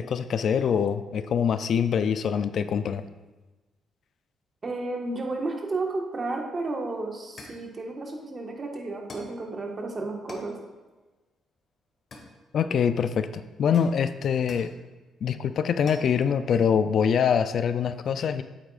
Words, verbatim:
cosas que hacer o es como más simple y solamente comprar? Em, yo voy más que todo a comprar, pero si tienes la suficiente creatividad puedes encontrar para hacer más cosas. Ok, perfecto. Bueno, este, disculpa que tenga que irme, pero voy a hacer algunas cosas